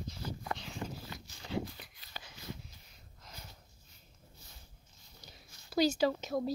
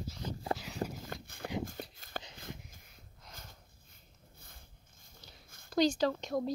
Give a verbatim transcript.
Please don't kill me.